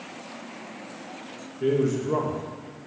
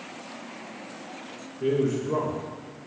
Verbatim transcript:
It was drunk.